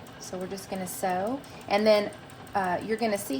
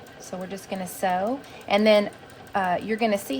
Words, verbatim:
So we're just gonna sew, and then uh, you're gonna see